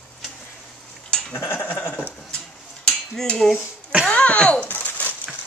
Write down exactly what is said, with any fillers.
No!